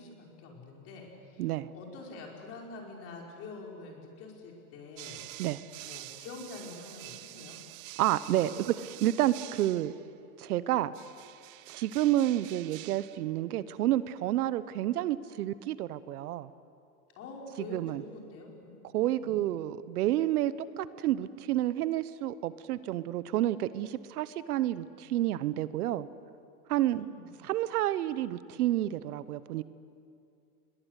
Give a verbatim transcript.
수밖에 없는데 네. 어떠세요? 불안감이나 두려움을 느꼈을 때 네. 뭐 기억나는 상황 있으세요? 아 네. 그 일단 그 제가 지금은 이제 얘기할 수 있는 게 저는 변화를 굉장히 즐기더라고요. 어 왜요? 지금은. 좋은 건데요? 거의 그 매일매일 똑같은 루틴을 해낼 수 없을 정도로 저는 그러니까 이십사 시간이 루틴이 안 되고요. 한 음. 삼사 일이 루틴이 되더라고요 보니